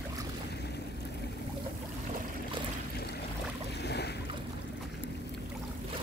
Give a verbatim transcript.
(no speech)